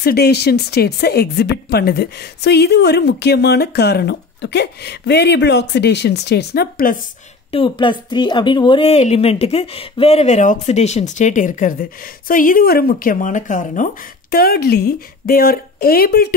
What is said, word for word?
Oxidation ஸ்டேட்ஸை exhibit பண்ணுது. So இது ஒரு முக்கியமான காரணம். Okay, variable oxidation ஸ்டேட்ஸ்னால் plus two plus three அப்படின்னு ஒரே எலிமெண்ட்டுக்கு வேறு வேறு ஆக்சிடேஷன் ஸ்டேட் இருக்கிறது. ஸோ இது ஒரு முக்கியமான காரணம். Thirdly, they are able to